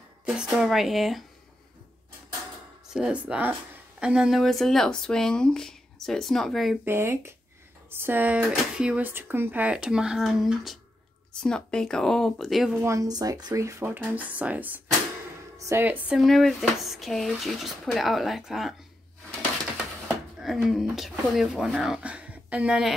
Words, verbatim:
this door right here. So there's that. And then there was a little swing, so it's not very big. So if you was to compare it to my hand, it's not big at all, but the other one's like three, four times the size. So it's similar with this cage, you just pull it out like that and pull the other one out. And then it